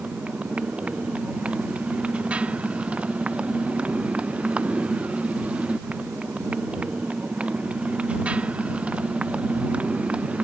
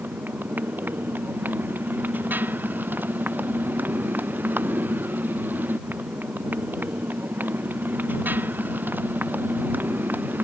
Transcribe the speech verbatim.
(no speech)